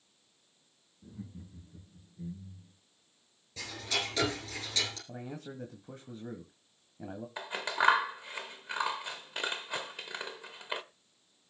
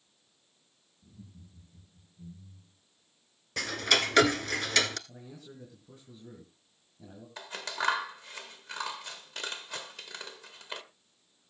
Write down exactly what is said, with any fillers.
But I answered that the push was rude, and I looked.